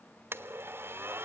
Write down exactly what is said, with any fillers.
(no speech)